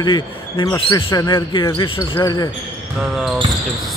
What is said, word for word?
da imaš više energije, više želje. Da, da, osjetim se